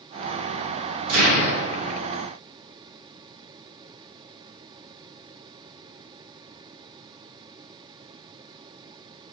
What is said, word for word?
(no speech)